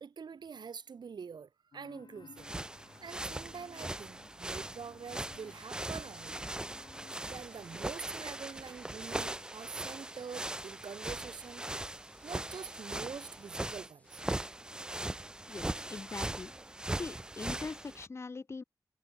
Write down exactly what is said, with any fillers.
Equality has to be layered and inclusive. And sometimes I think real progress will happen only when the most loving and human are centered in conversation, not just most visible ones. Yes, exactly. See, intersectionality